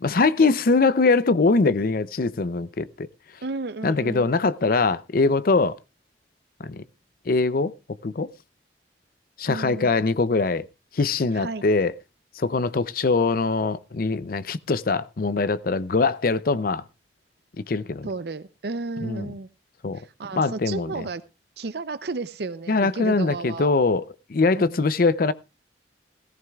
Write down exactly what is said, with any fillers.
まあ、最近数学やるとこ多いんだけど、意外と私立の文系って。うんうなんだけど、んうん。なかったら、英語と、何英語国語社会科うん。にこぐらい必死になっはい。て、そこの特徴のに、なんかフィットした問題だったら、ぐわってやると、まあ、いけるけどね。通る。ううん。んうん。そう。あ、まあ、そっでもね、ちの方が気が楽ですよね、いや、できる楽なんだけ側は。ど、意外と潰しがいかない。